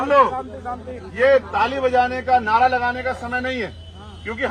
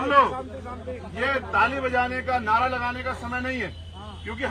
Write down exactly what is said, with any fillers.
हम लोग ये ताली बजाने का, नारा लगाने का समय नहीं है, क्योंकि